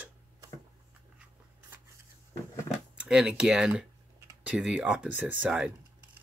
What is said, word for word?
And again to the opposite side.